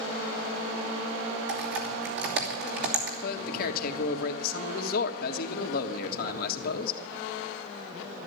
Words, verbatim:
But the caretaker over at the summer resort has even a lonelier time, I suppose.